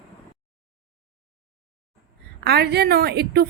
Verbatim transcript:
আর যেন একটু